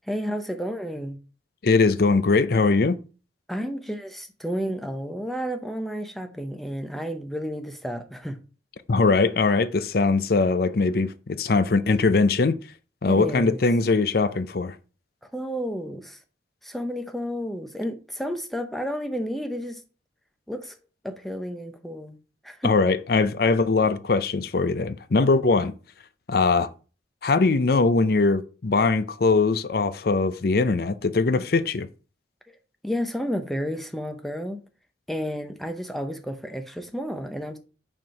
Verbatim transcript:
Hey, how's it going? It is going great. How are you? I'm just doing a lot of online shopping and I really need to stop. All right, all right. This sounds uh, like maybe it's time for an intervention. Uh, It what kind of is. things are you shopping for? Clothes. So many clothes. And some stuff I don't even need. It just looks appealing and cool. All right, I've I have a lot of questions for you then. Number one, uh, how do you know when you're buying clothes off of the internet that they're going to fit you? Yeah, so I'm a very small girl and I just always go for extra small. And I'm